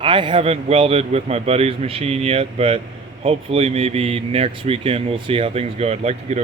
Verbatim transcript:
I haven't welded with my buddy's machine yet, but hopefully maybe next weekend we'll see how things go. I'd like to get over